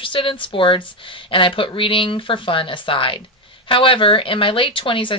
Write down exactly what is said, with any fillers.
interested in sports, and I put reading for fun aside. However, in my late twenties, I